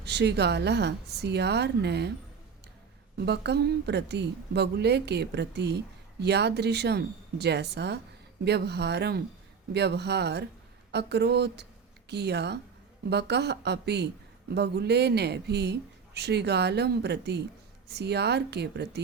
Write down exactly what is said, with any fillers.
श्रृगालः सियार ने बकहं प्रति बगुले के प्रति यादृशं जैसा व्यवहारम व्यवहार अकरोत् किया बकः अपि बगुले ने भी श्रृगालं प्रति सियार के प्रति